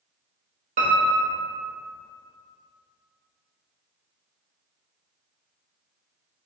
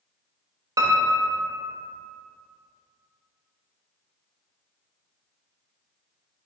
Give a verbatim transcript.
(no speech)